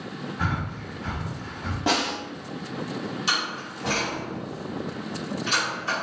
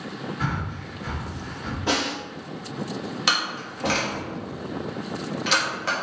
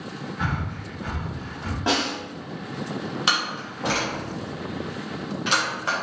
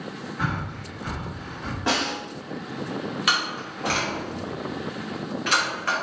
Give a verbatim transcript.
(no speech)